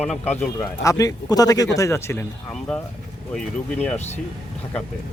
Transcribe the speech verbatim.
আমার নাম কাজল রায়। আপনি কোথা থেকে কোথায় যাচ্ছিলেন? আমরা ওই রোগী নিয়ে আসছি ঢাকাতে।